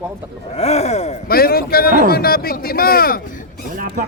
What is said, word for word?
Mayroon ka na naman na biktima. Wala pa.